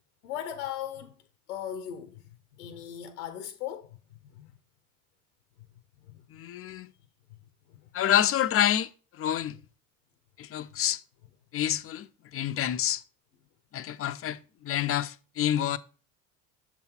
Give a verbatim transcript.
What about uh, you? Any other sport? Mm, I would also try rowing. It looks peaceful but intense, like a perfect blend of teamwork